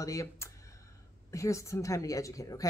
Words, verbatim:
Here's some time to get educated, okay?